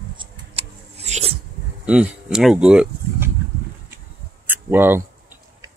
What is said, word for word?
Mmm, that was good. Wow.